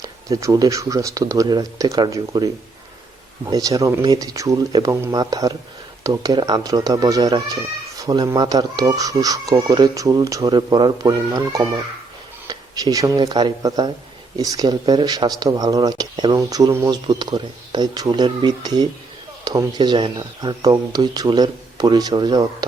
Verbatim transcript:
যা চুলের সুস্বাস্থ্য ধরে রাখতে কার্যকরী। এছাড়াও মেথি চুল এবং মাথার ত্বকের আর্দ্রতা বজায় রাখে, ফলে মাথার ত্বক শুষ্ক করে চুল ঝরে পড়ার পরিমাণ কমায়। সেই সঙ্গে কারি পাতা স্ক্যাল্পের স্বাস্থ্য ভালো রাখে এবং চুল মজবুত করে, তাই চুলের বৃদ্ধি থমকে যায় না। আর টক দই চুলের পরিচর্যা অত্যন্ত